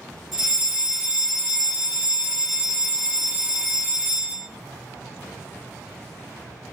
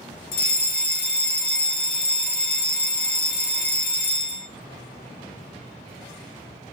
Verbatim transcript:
(no speech)